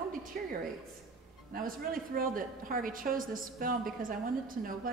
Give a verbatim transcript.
deteriorates. And I was really thrilled that Harvey chose this film because I wanted to know what